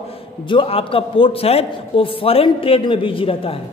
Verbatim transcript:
जो आपका पोर्ट्स है वो फॉरेन ट्रेड में बिजी रहता है।